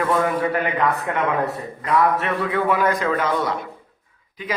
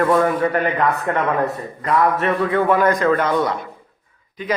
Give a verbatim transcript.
বলেন যে তাহলে গাছ কেটা বানাইছে? গাছ যেহেতু কেউ বানাইছে ওটা আল্লাহ।